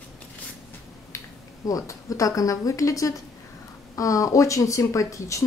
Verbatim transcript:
Вот, вот так она выглядит. Очень симпатично.